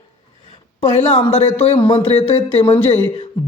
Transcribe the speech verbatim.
पहिला आमदार येतोय, मंत्री येतोय, ते म्हणजे